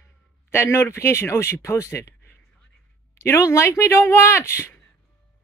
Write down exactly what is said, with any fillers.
That notification. Oh, she posted. You don't like me? Don't watch.